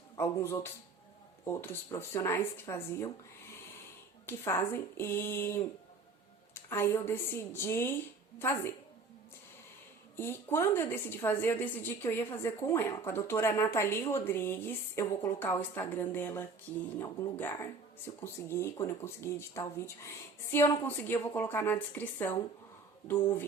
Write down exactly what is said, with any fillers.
alguns outros, outros profissionais que faziam, que fazem, e aí eu decidi fazer. E quando eu decidi fazer, eu decidi que eu ia fazer com ela, com a doutora Nathalie Rodrigues. Eu vou colocar o Instagram dela aqui em algum lugar, se eu conseguir, quando eu conseguir editar o vídeo. Se eu não conseguir, eu vou colocar na descrição do vídeo.